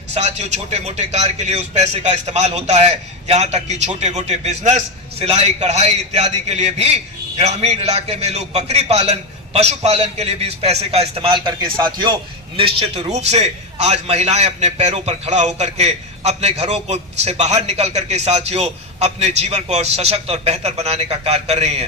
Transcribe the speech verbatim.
साथियों, छोटे मोटे कार्य के लिए उस पैसे का इस्तेमाल होता है। यहाँ तक कि छोटे मोटे बिजनेस, सिलाई कढ़ाई इत्यादि के लिए भी ग्रामीण इलाके में लोग बकरी पालन, पशुपालन के लिए भी इस पैसे का इस्तेमाल करके साथियों निश्चित रूप से आज महिलाएं अपने पैरों पर खड़ा होकर के अपने घरों को से बाहर निकल करके साथियों अपने जीवन को और सशक्त और बेहतर बनाने का कार्य कर रही हैं।